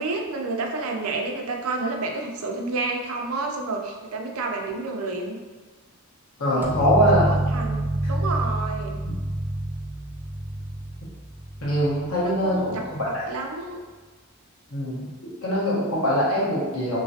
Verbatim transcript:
biết nên người ta phải làm vậy để người ta coi nữa là bạn có thực sự tham gia hay không á, xong rồi người ta mới cho bạn điểm rèn luyện. Ờ, khó quá ha. Đúng rồi. Nhiều thấy nó chắc không phải lắm. Ừ. Cái đó cũng không phải là ép buộc gì đâu.